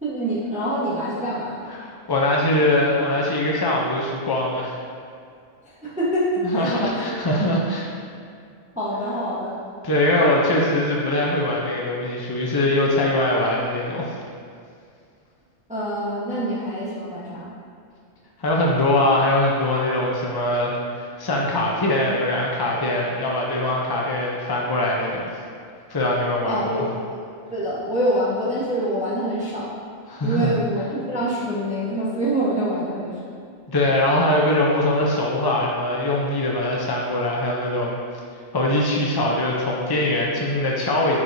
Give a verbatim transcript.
你然后你拿去干嘛？我拿去我拿去一个下午就输光了。好的好的，对，因为我确实是不太会玩那个东西，属于是又菜又爱玩的那种。呃，那你还喜欢玩啥？还有很多啊，还有很多那种什么删卡片、燃卡片，要把对方卡片翻过来那种，不知道你有没有玩过？哦，对的，我有玩过，但是我玩的很少，因为我是非常蠢的那个，所以我就玩的很少。对，然后还有各种不同的手法，什么用力的把它扇过来，还有那种投机取巧，就是从边缘轻轻的敲一下。